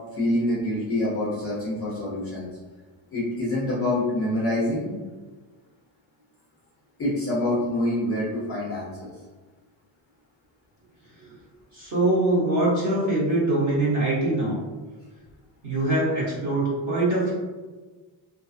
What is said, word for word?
feeling guilty about searching for solutions. It isn't about memorizing, it's about knowing where to find answers. So, what's your favorite domain in I T now? You have explored quite a